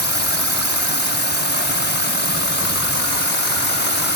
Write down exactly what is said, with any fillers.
(no speech)